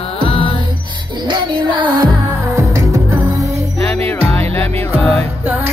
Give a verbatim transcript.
Let me ride, let me ride, let me ride.